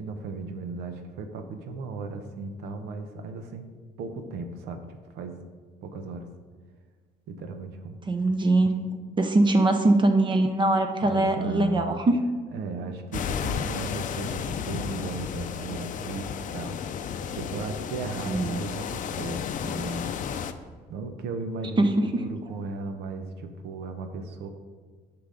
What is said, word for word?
Não foi vídeo mesmo, acho que foi papo de uma hora assim e tal, mas ainda assim, pouco tempo, sabe? Tipo, faz poucas horas. Literalmente. Entendi. Eu senti uma sintonia ali na hora porque ela é legal. É, acho que. Eu acho que é errado. Não que eu imagine tudo com ela, mas tipo, é uma pessoa